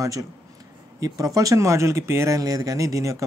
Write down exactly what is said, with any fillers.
Module. ఈ propulsion మాడ్యూల్కి పేరు ఏం లేదు కానీ దీని యొక్క